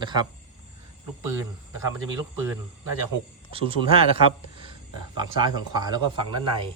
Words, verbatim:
นะครับลูกปืนนะครับมันจะมีลูกปืนน่าจะหกศูนย์ศูนย์ห้านะครับฝั่งซ้ายฝั่งขวาแล้วก็ฝั่งด้านใน